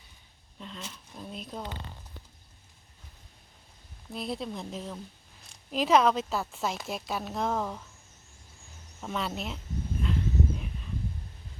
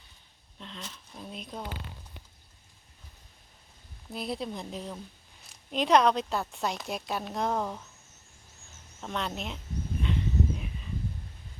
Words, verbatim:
นะคะฝั่งนี้ก็นี่ก็จะเหมือนเดิมนี่ถ้าเอาไปตัดใส่แจกันก็ประมาณนี้